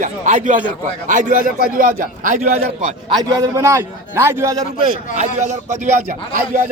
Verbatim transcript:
I দুই হাজার কয় আই দুই হাজার কয় দুই হাজার আই দুই হাজার কয় আই দুই হাজার নাই নাই দুই হাজার রুপে আই দুই হাজার কয় দুই হাজার আই দুই হাজার